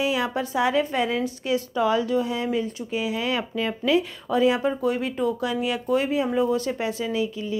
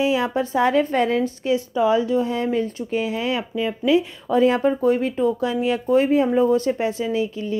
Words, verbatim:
यहाँ पर सारे पेरेंट्स के स्टॉल जो हैं मिल चुके हैं अपने अपने, और यहाँ पर कोई भी टोकन या कोई भी हम लोगों से पैसे नहीं लिए